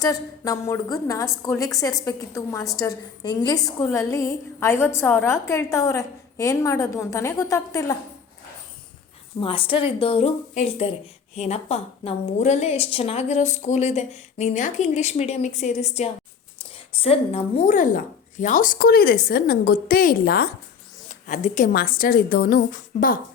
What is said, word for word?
Master, ನಮ್ಮ ಹುಡುಗನ್ನ ಸ್ಕೂಲಿಗೆ ಸೇರಿಸ್ಬೇಕಿತ್ತು master. English ಸ್ಕೂಲಲ್ಲಿ ಐವತ್ತು ಸಾವಿರ ಕೇಳ್ತಾವ್ರೆ, ಏನು ಮಾಡೋದು ಅಂತಲೇ ಗೊತ್ತಾಗ್ತಿಲ್ಲ. ಮಾಸ್ಟರ್ ಇದ್ದವರು ಹೇಳ್ತಾರೆ, ಏನಪ್ಪ ನಮ್ಮೂರಲ್ಲೇ ಎಷ್ಟು ಚೆನ್ನಾಗಿರೋ ಸ್ಕೂಲ್ ಇದೆ, ನೀನು ಯಾಕೆ ಇಂಗ್ಲೀಷ್ ಮೀಡಿಯಮಿಗೆ ಸೇರಿಸ್ತೀಯಾ? ಸರ್ ನಮ್ಮೂರಲ್ಲ, ಯಾವ ಸ್ಕೂಲ್ ಇದೆ ಸರ್, ನಂಗೆ ಗೊತ್ತೇ ಇಲ್ಲ. ಅದಕ್ಕೆ ಮಾಸ್ಟರ್ ಇದ್ದವನು, ಬಾ